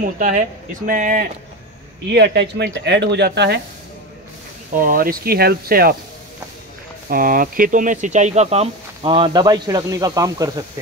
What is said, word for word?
होता है इसमें ये अटैचमेंट ऐड हो जाता है और इसकी हेल्प से आप आ, खेतों में सिंचाई का काम, आ, दवाई छिड़कने का काम कर सकते हैं।